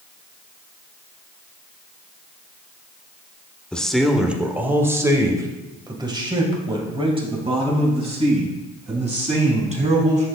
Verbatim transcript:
The sailors were all safe, but the ship went right to the bottom of the sea, and the same terrible